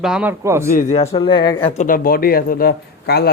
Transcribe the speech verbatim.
বা আমার ক্রস। জি জি আসলে এতটা বডি এতটা কালার